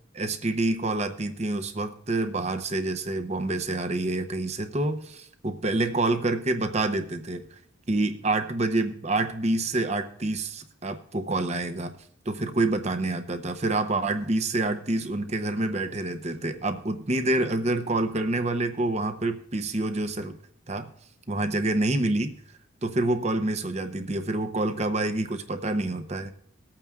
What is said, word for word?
STD call आती थी उस वक्त, बाहर से जैसे बॉम्बे से आ रही है या कहीं से, तो वो पहले कॉल करके बता देते थे कि आठ बजे, आठ बीस से आठ तीस आपको कॉल आएगा। तो फिर कोई बताने आता था, फिर आप आठ बीस से आठ तीस उनके घर में बैठे रहते थे। अब उतनी देर अगर कॉल करने वाले को वहां पर पीसीओ जो सर था वहां जगह नहीं मिली, तो फिर वो कॉल मिस हो जाती थी, फिर वो कॉल कब आएगी कुछ पता नहीं होता है।